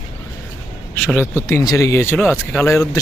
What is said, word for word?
শরীয়তপুর তিন ছেড়ে গিয়েছিল। আজকে কালাইয়ের উদ্দেশ্যে